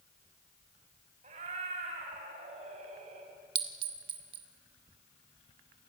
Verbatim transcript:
(no speech)